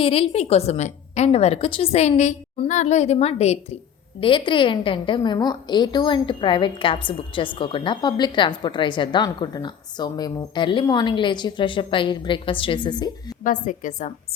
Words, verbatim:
ఈ రీల్ మీకోసమే ఎండ్ వరకు చూసేయండి. మున్నార్లో ఇది మా డే త్రీ డే త్రీ ఏంటంటే మేము ఏ two and private cabs book చేసుకోకుండా పబ్లిక్ ట్రాన్స్పోర్ట్ ట్రై చేద్దాం అనుకుంటున్నాం. సో మేము ఎర్లీ మార్నింగ్ లేచి ఫ్రెష్ అప్ అయ్యి బ్రేక్ఫాస్ట్ చేసేసి బస్ ఎక్కేసాం.